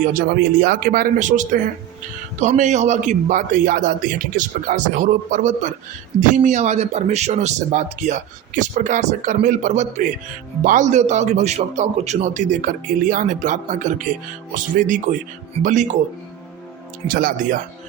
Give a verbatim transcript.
और जब हम एलिय्याह के बारे में सोचते हैं तो हमें यहोवा की बातें याद आती हैं कि किस प्रकार से होरेब पर्वत पर धीमी आवाज़ में परमेश्वर ने उससे बात किया, किस प्रकार से कर्मेल पर्वत पे बाल देवताओं के भविष्यवक्ताओं को चुनौती देकर एलिय्याह ने प्रार्थना करके उस वेदी को, बलि को जला दिया।